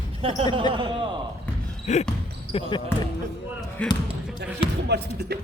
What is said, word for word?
약간 히트한 말인데.